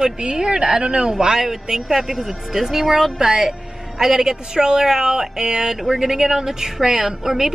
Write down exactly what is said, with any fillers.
would be here, and I don't know why I would think that because it's Disney World, but I gotta get the stroller out and we're gonna get on the tram, or maybe